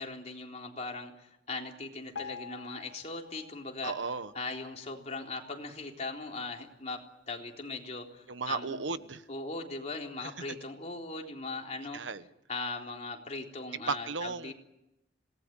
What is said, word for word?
Meron din yung mga parang, ah, nagtitinda talaga ng mga exotic kumbaga, Oo. ah, yung sobrang, ah, 'pag nakita mo, ah, map tawag dito medyo, Yung mga um uod. oo, 'di ba yung mga pritong uod, yung mga ano, 'Yan. ah, mga pritong, ah, tawag Tipaklong. di